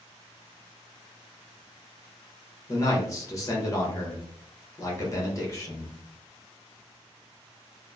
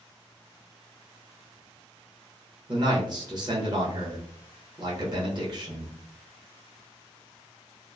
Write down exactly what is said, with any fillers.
The nights descended on her like a benediction.